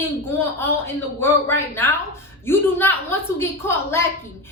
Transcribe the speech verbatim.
going on in the world right now, you do not want to get caught lacking.